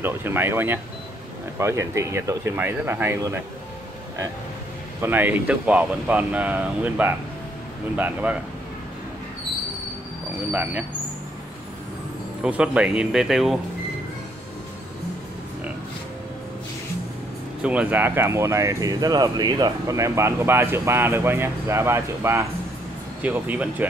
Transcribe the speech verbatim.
độ trên máy các bác nhé. Có hiển thị nhiệt độ trên máy rất là hay luôn này. Đấy. Con này hình thức vỏ vẫn còn uh, nguyên bản, nguyên bản các bác ạ, còn nguyên bản nhé. Công suất bảy nghìn B T U. Chung là giá cả mùa này thì rất là hợp lý rồi. Con này em bán có ba triệu ba thôi các bác nhé, giá ba triệu ba, chưa có phí vận chuyển.